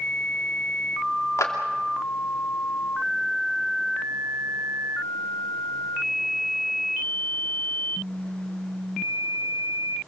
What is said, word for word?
(no speech)